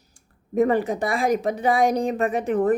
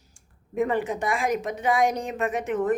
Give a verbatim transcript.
बिमल कथा हरिपद राय ने भगत होई